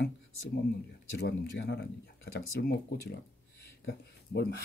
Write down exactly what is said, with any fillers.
쓸모없는 놈이야. 지루한 놈 중에 하나라는 얘기야. 가장 쓸모없고 지루하고. 그러니까 뭘